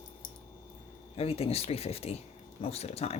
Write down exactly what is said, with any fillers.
Everything is three fifty most of the time.